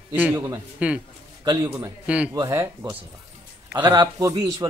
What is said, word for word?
इस युग में, कल युग में, वो है गौ सेवा। अगर आपको भी ईश्वर